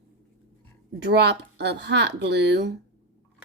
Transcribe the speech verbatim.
drop of hot glue